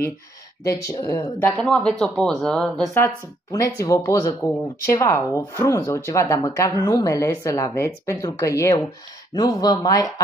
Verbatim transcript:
Deci, dacă nu aveți o poză, lăsați, puneți-vă o poză cu ceva, o frunză, o ceva, dar măcar numele să-l aveți, pentru că eu nu vă mai